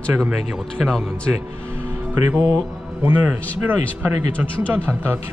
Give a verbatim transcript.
결제 금액이 어떻게 나오는지, 그리고 오늘 십일월 이십팔일 기준 충전 단가